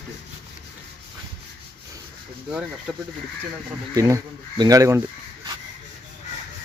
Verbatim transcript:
പിന്നെ ബംഗാളി കൊണ്ട്